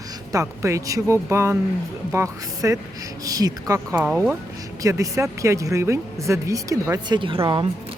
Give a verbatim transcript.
Так, печиво Бахсет хіт какао п'ятдесят п'ять гривень за двісті двадцять грам.